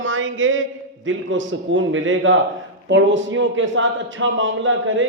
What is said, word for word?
आएंगे, दिल को सुकून मिलेगा। पड़ोसियों के साथ अच्छा मामला करें।